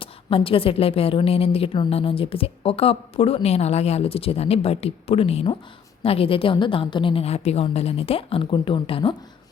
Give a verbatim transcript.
మంచిగా సెటిల్ అయిపోయారు, నేను ఎందుకు ఇట్లా ఉన్నాను అని చెప్పేసి ఒకప్పుడు నేను అలాగే ఆలోచించేదాన్ని. బట్ ఇప్పుడు నేను నాకు ఏదైతే ఉందో దాంతోనే నేను హ్యాపీగా ఉండాలని అయితే అనుకుంటూ ఉంటాను.